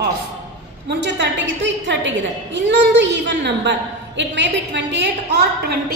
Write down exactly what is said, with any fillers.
Of. ಮುಂಚೆ ತರ್ಟಿಗಿತ್ತು, ಈಗ ಥರ್ಟಿಗಿದೆ. ಇನ್ನೊಂದು even number, it may be twenty eight R twenty